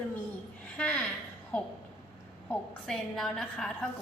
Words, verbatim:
มีห้า หก หกเซนแล้วนะคะเท่ากับ